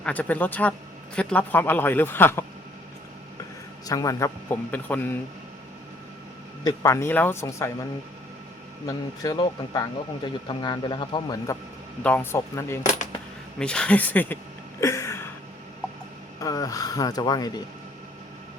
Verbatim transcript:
อาจจะเป็นรสชาติเคล็ดลับความอร่อยหรือเปล่าช่างมันครับผมเป็นคนดึกป่านนี้แล้วสงสัยมันมันเชื้อโรคต่างๆก็คงจะหยุดทำงานไปแล้วครับเพราะเหมือนกับดองศพนั่นเองไม่ใช่สิเออจะว่าไงดี